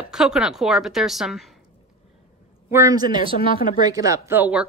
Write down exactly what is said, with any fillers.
coconut core, but there's some worms in there, so I'm not going to break it up. They'll work